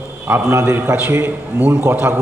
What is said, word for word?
আপনাদের কাছে মূল কথাগুলো